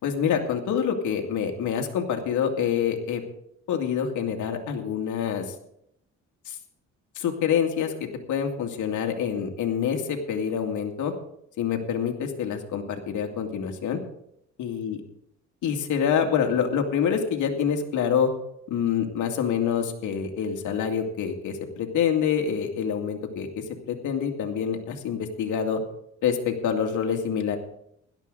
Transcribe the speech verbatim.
Pues mira, con todo lo que me me has compartido, eh, he podido generar algunas s sugerencias que te pueden funcionar en en ese pedir aumento. Si me permites, te las compartiré a continuación. Y y será, bueno, lo lo primero es que ya tienes claro, mm, más o menos, eh, el salario que que se pretende, eh, el aumento que que se pretende, y también has investigado respecto a los roles similares.